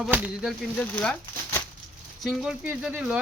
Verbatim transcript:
digital প্রিন্টের জোড়া single piece যদি